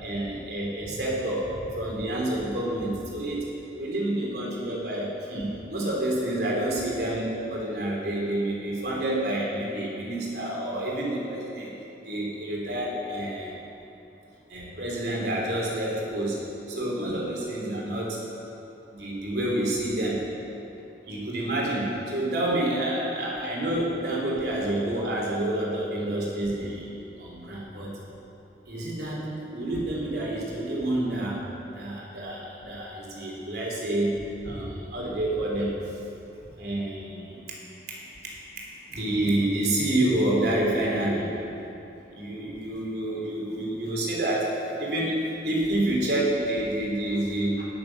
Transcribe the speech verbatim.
uh, sector from the hands of government to it. We live in a country whereby hmm, most of these things I don't see them ordinary. They, they may be funded by maybe a minister or even the president, the retired uh, uh, president that just left post. So most of these things are not the, the way we see them. You could imagine. So tell me, uh, I I know Dangote as a whole has a whole lot of industries in, on ground, but is it that, will you tell me that it's the only one that that that, that is the, let's say, um how do they call them, um, the the C E O of that refinery? You you you you you, you see that even if, if you check the the, the, the